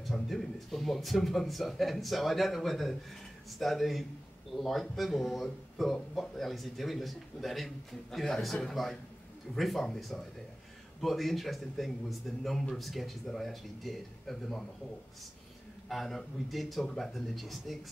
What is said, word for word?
I'm doing this for months and months on end, so I don't know whether Stanley liked them or thought, what the hell is he doing? Just let him, you know, sort of like riff on this idea. But the interesting thing was the number of sketches that I actually did of them on the horse. And uh, we did talk about the logistics